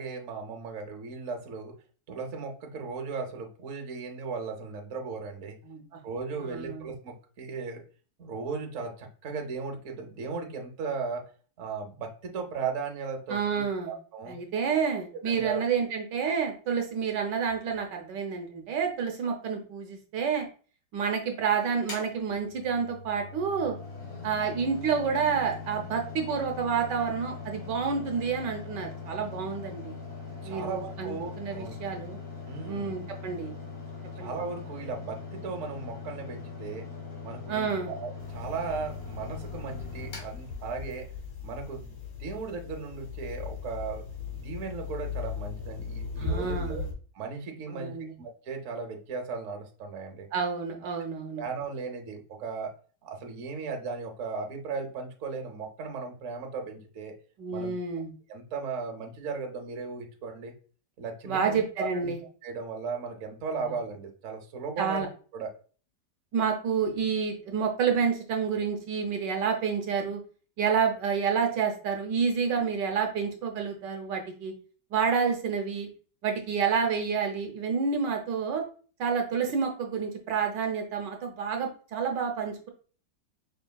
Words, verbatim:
మా అమ్మమ్మ గారు వీళ్ళసలు తులసి మొక్కకి రోజు అసలు పూజ చేయందే వాళ్ళసలు నిద్రపోరండి. అబ్బా! రోజు ఆ! వెళ్లి తులసి మొక్కకి రోజు చాలా చక్కగా దేవుడికి ద దేవుడికి ఎంత ఆహ్, భక్తితో ప్రాధాన్యాలతో ఆ! పూజ చేస్తాం. అయితే అదే విధంగా మీరన్నదేంటంటే, తులసి మీరన్న దాంట్లో నాకర్థమైందేంటంటే, తులసి మొక్కను పూజిస్తే మనకి ప్రాధాన్ మనకి మంచి దాంతో పాటు ఆహ్, ఇంట్లో గూడా ఆ భక్తిపూర్వక వాతావరణం అది బావుంటుంది అని అంటున్నారు. చాలా బావుందండి. మీరు చాలా వరకు పంచుకున్న విషయాలు. హ్మ్. హ్మ్. చెప్పండి. చెప్పండి. చాలా వరకు ఇలా భక్తితో మనం మొక్కల్ని పెంచితే, మనకు ఆ! ఆహ్, చాలా మనసుకు మంచిది. అన్ అలాగే మనకు దేవుడి దగ్గర నుండొచ్చే ఒక దీవెనలు కూడా చాలా మంచిదండి. ఈ ఈ రోజుల్లో ఆ! మనిషికి, అవునండి. మనిషికి మధ్య చాలా వ్యత్యాసాలు నడుస్తున్నాయండి. అవును. మధ్య అవునవును. జ్ఞానం లేనిది ఒక అసలు ఏమి దాని యొక్క అభిప్రాయాలు పంచుకోలేని మొక్కను మనం ప్రేమతో పెంచితే, మనం హ్మ్. ఎంత మ మంచి జరగద్దో మీరే ఊహించుకోండి. ఇలా చిన్న బా చిన్న చెప్పారండి. గార్డెనింగ్ చేయడం వల్ల మనకెంతో ఆ! లాభాలండి. చాలా చాలా. సులభమైనది కూడా. మాకు ఈ మొక్కలు పెంచటం గురించి మీరు ఎలా పెంచారు? ఎలా ఆహ్, ఎలా చేస్తారు? ఈజీగా మీరెలా పెంచుకోగలుగుతారు? వాటికి వాడాల్సినవి, వాటికి ఎలా వేయాలి? ఇవన్నీ మాతో చాలా తులసి మొక్క గురించి ప్రాధాన్యత మాతో బాగా చాలా బాగా పంచుకు